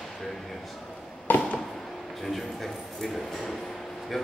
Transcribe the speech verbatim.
Very nice. Ginger, hey, leave it.